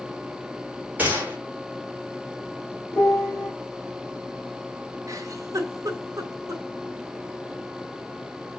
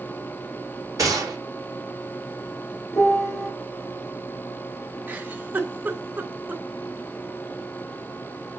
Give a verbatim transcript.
(no speech)